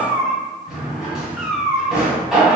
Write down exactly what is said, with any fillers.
(no speech)